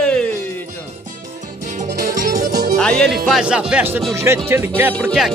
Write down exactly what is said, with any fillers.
Aí ele faz a festa do jeito que ele quer, porque